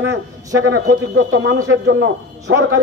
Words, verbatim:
সেখানে ক্ষতিগ্রস্ত মানুষের জন্য সরকারি